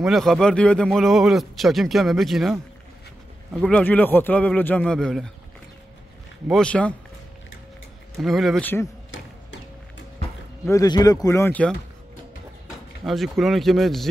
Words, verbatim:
مولا خبر دیوید مولا ولا چکیم کمه بکینه اگه جوله خاطره ببلا جمع ببلا باشم همه هوله بچیم بده جوله کولان که اوجی کولانو که